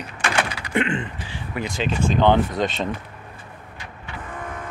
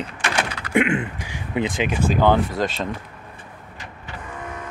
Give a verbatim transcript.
when you take it to the on position,